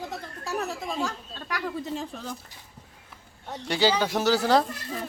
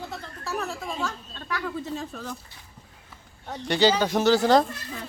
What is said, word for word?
ঠিক একটা সুন্দর হয়েছে না?